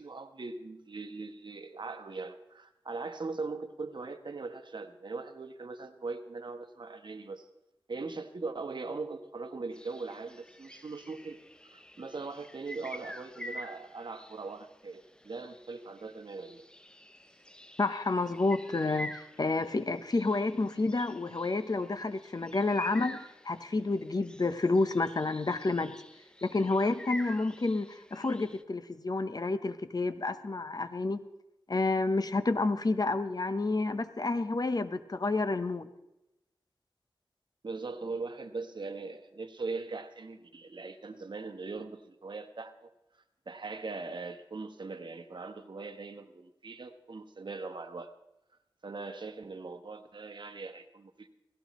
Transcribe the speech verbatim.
أو لل لل لعقلي يعني، على عكس مثلًا ممكن تكون هوايات تانية ما لهاش لازمة، يعني واحد يقول لي كان مثلًا هوايتي إن أنا أقعد أسمع أغاني مثلًا، هي مش هتفيده أوي، هي آه ممكن تخرّجه من الجو العام بس مش مش مفيدة. مثلًا واحد تاني آه لأ هوايتي إن أنا ألعب كورة أو أقرا كتاب، ده مختلف عن ده تمامًا يعني. صح مظبوط. آه، آه، في في هوايات مفيدة، وهوايات لو دخلت في مجال العمل هتفيد وتجيب فلوس مثلا دخل مادي. لكن هوايات تانية ممكن فرجة التلفزيون، قراية الكتاب، أسمع أغاني، آه، مش هتبقى مفيدة قوي يعني، بس أهي هواية بتغير المود. بالضبط، هو الواحد بس يعني نِفْسه يرجع تاني ل لأيام زمان، إنه يربط الهواية بتاعته بحاجة آآ تكون مستمرة، يعني يكون عنده هواية دايمًا ومفيدة وتكون مستمرة مع الوقت. فأنا شايف إن الموضوع ده يعني هيكون مفيد